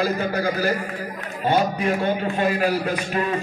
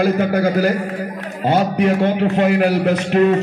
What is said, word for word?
കളിത്തട്ടകത്തിലെ ആദ്യ quarter final best